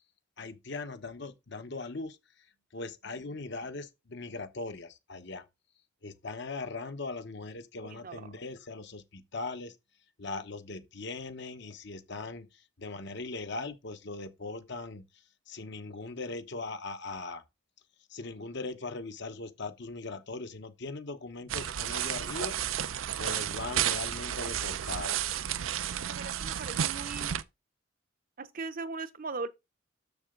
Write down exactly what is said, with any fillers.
haitianos dando, dando a luz, pues hay unidades migratorias allá. Están agarrando a las mujeres que van Uy, a no. atenderse a los hospitales, la- los detienen y si están de manera ilegal, pues lo deportan sin ningún derecho a, a- a- sin ningún derecho a revisar su estatus migratorio. Si no tienen documentos con ellos arriba, pues los van legalmente a deportar. No, mira que me parece muy... Es que ese uno es como doble.